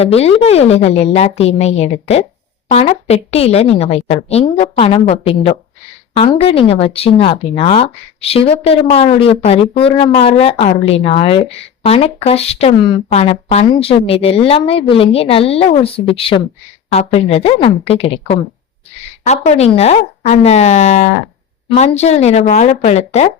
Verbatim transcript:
வில்வ இலைகள் எல்லாத்தையுமே எடுத்து பணப்பெட்டியில நீங்க வைக்கணும். எங்க பணம் வைப்பீங்களோ அங்க நீங்க வச்சீங்க அப்படின்னா சிவபெருமானுடைய பரிபூர்ணமான அருளினால் பண கஷ்டம், பண பஞ்சம் இது எல்லாமே விளங்கி நல்ல ஒரு சுபிக்ஷம் அப்படின்றது நமக்கு கிடைக்கும். அப்போ நீங்க அந்த மஞ்சள் நிற வாழைப்பழத்தை